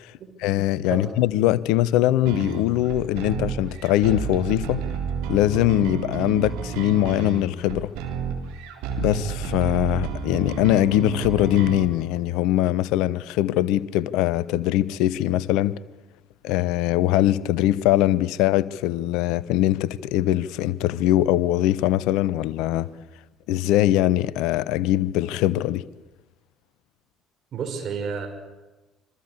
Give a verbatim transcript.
آه يعني هما دلوقتي مثلا بيقولوا إن أنت عشان تتعين في وظيفة لازم يبقى عندك سنين معينة من الخبرة. بس ف يعني أنا أجيب الخبرة دي منين؟ يعني هما مثلا الخبرة دي بتبقى تدريب صيفي مثلا. آه وهل التدريب فعلا بيساعد في ال... في إن أنت تتقبل في انترفيو أو وظيفة مثلا، ولا إزاي يعني آه، أجيب الخبرة دي؟ بص، هي